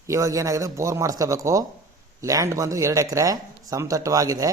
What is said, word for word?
ಇವಾಗ ಏನಾಗಿದೆ bore ಮಾಡಿಸ್ಕೋಬೇಕು. Land ಬಂದು ಎರಡು ಎಕರೆ ಸಮತಟ್ಟವಾಗಿದೆ.